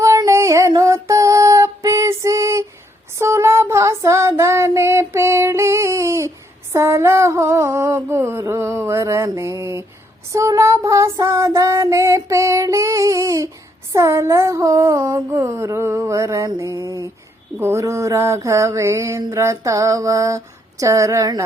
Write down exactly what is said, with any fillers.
ವಣೆಯನು ತಪ್ಪಿಸಿ ಸುಲಭ ಸಾಧನೆ ಪೇಳಿ ಸಲಹೋ ಗುರುವರನೇ ಸುಲಭ ಸಾಧನೆ ಪೇಳಿ ಸಲಹೋ ಗುರುವರನೇ. ಗುರು ರಾಘವೇಂದ್ರ ತವ ಚರಣ